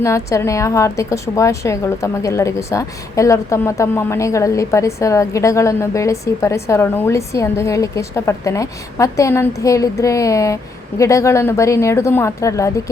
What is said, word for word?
ದಿನಾಚರಣೆಯ ಹಾರ್ದಿಕ ಶುಭಾಶಯಗಳು ತಮಗೆಲ್ಲರಿಗೂ ಸಹ. ಎಲ್ಲರೂ ತಮ್ಮ ತಮ್ಮ ಮನೆಗಳಲ್ಲಿ ಪರಿಸರ ಗಿಡಗಳನ್ನು ಬೆಳೆಸಿ ಪರಿಸರವನ್ನು ಉಳಿಸಿ ಎಂದು ಹೇಳಲಿಕ್ಕೆ ಇಷ್ಟಪಡ್ತೇನೆ. ಮತ್ತೇನಂತ ಹೇಳಿದರೆ, ಗಿಡಗಳನ್ನು ಬರೀ ನೆಡೋದು ಮಾತ್ರ ಅಲ್ಲ, ಅದಕ್ಕೆ